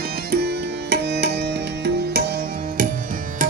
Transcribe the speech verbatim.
(no speech)